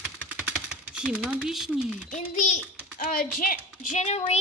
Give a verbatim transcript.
Чем объясни? In the uh, ge generation